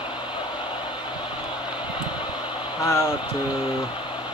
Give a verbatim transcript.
How to